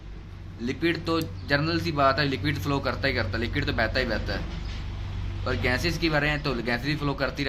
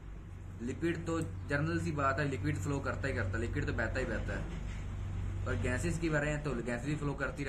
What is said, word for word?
liquid तो general सी बात है, लिक्विड फ्लो करता ही करता है, लिक्विड तो बहता ही बहता है, और गैसेस की बारे हैं तो गैसेस भी फ्लो करती